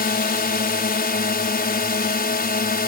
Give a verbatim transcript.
(no speech)